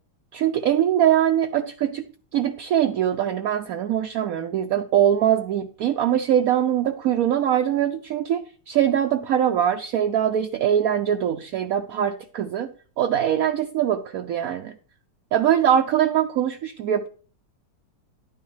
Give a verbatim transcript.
Çünkü Emin de yani açık açık gidip şey diyordu, hani ben senden hoşlanmıyorum, bizden olmaz deyip deyip, ama Şeyda'nın da kuyruğundan ayrılmıyordu. Çünkü Şeyda'da para var. Şeyda'da işte eğlence dolu. Şeyda parti kızı. O da eğlencesine bakıyordu yani. Ya böyle de arkalarından konuşmuş gibi yap.